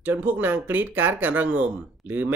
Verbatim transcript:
จนพวกนางกรีดกราดกันระงมหรือ